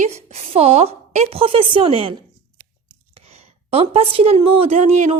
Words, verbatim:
fort et professionnel. On passe finalement au dernier nom